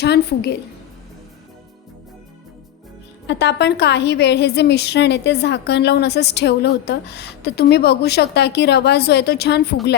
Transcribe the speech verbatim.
छान फुगेल. आता आपण काही वेळ हे जे मिश्रण आहे ते झाकण लावून असंच ठेवलं होतं, तर तुम्ही बघू शकता की रवा जो आहे तो छान फुगला.